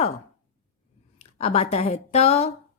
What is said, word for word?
अब आता है त,